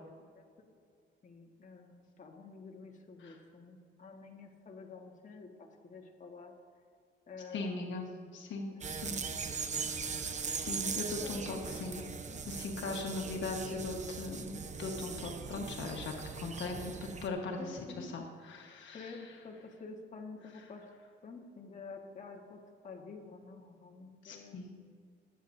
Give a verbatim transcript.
Sim, ah, pá, vamos dormir sobre isso. Amanhã, sábado, almoçando, pá, se quiseres falar. Sim, amiga, ah, sim, sim, sim. Eu dou-te um toquezinho. Assim que haja novidades, eu dou-te dou-te um toque. Pronto, já, já que te contei, para te pôr a par da situação. Pois, só para saber se está muito rapaz, pronto, ainda há hipótese de estar vivo ou não, realmente. Sim.